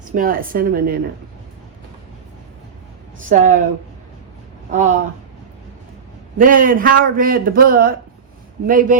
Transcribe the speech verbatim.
Smell that cinnamon in it. So, uh, then Howard read the book. Maybe